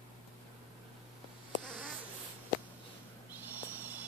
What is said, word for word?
(no speech)